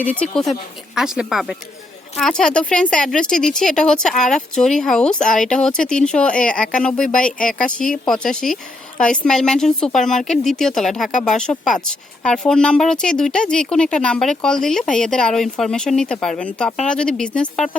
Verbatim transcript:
দিচ্ছি কোথায় আসলে পাবেন। আচ্ছা তো ফ্রেন্ডস অ্যাড্রেসটি দিচ্ছি, এটা হচ্ছে আরাফ জরি হাউস আর এটা হচ্ছে তিনশো একানব্বই বাই একাশি পঁচাশি ইসমাইল ম্যানশন সুপার মার্কেট দ্বিতীয় তলা ঢাকা বারোশো পাঁচ। আর ফোন নাম্বার হচ্ছে এই দুইটা, যে কোনো একটা নাম্বারে কল দিলে ভাইয়াদের আরও ইনফরমেশন নিতে পারবেন। তো আপনারা যদি বিজনেস পারপাস